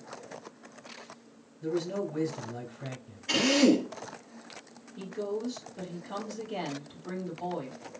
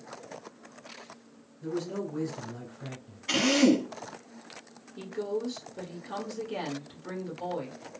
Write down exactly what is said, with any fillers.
There was no wisdom like frankness. He goes, but he comes again to bring the boy.